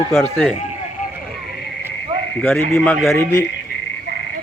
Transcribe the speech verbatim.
કરશે. ગરીબીમાં ગરીબી